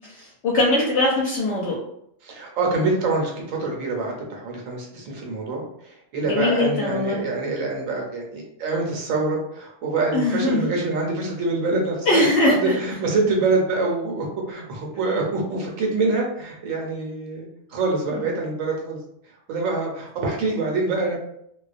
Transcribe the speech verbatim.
وكمّلت بقى في نفس الموضوع. آه، كمّلت طبعًا س فترة كبيرة بقى، قعدت بتاع حوالي خمس، ست سنين في الموضوع، إلى جميل بقى أن جدًا يعني والله. يعني إلى أن بقى يعني إيه، قامت الثورة، وبقى الفشل ما جاش من عندي، الفشل جه من البلد نفسها، بعد ما سِبت البلد بقى و و وفكيت منها يعني خالص بقى، إمم. بعدت عن البلد خالص، وده بقى هابقى أحكي لِك بعدين بقى أنا